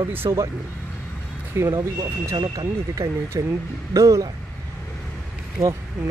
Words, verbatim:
Nó bị sâu bệnh. Khi mà nó bị bọ phùng trắng nó cắn thì cái cành này trở nên đơ lại, đúng không?